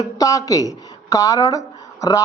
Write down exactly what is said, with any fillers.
के कारण